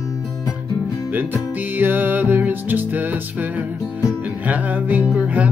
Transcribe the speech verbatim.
then the other is just as fair, and having perhaps